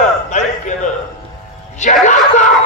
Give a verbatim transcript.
नाही केलं जगाचा